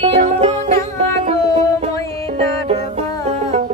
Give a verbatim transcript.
(no speech)